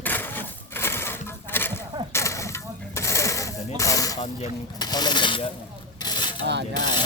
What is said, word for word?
เดี๋ยวนี้ตอนตอนเย็นเขาเล่นกันเยอะอ่าใช่